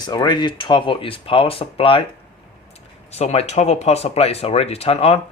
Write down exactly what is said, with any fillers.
already twelve volt is power supply. So my twelve volt power supply is already turned on.